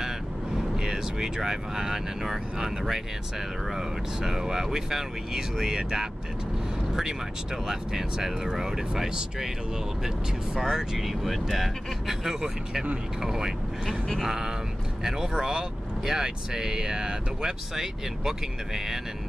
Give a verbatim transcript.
is we drive on the north on the right hand side of the road, so uh, we found we easily adapted pretty much to the left hand side of the road. If I strayed a little bit too far, Judy would uh, would get me going. Um, and overall, yeah, I'd say uh, the website in booking the van and